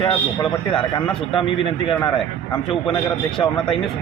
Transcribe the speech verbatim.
त्या झोपडपट्टी धारकांना सुद्धा मी विनंती करणार आहे, आमचे उपनगराध्यक्ष अरुणाताईंनी